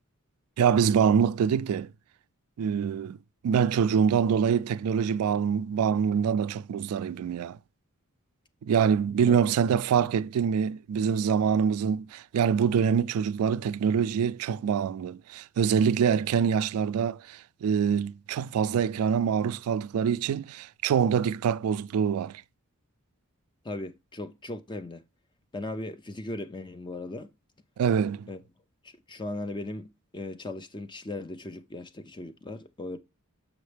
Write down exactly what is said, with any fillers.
Ya biz bağımlılık dedik de e, ben çocuğumdan dolayı teknoloji bağım, bağımlılığından da çok muzdaribim ya. Yani bilmiyorum sen de fark ettin mi bizim zamanımızın yani bu dönemin çocukları teknolojiye çok bağımlı. Özellikle erken yaşlarda e, çok fazla ekrana maruz kaldıkları için çoğunda dikkat bozukluğu var. Tabii çok çok hem de. Ben abi fizik öğretmeniyim bu arada. Evet. Evet. Şu şu an hani benim e, çalıştığım kişiler de çocuk yaştaki çocuklar.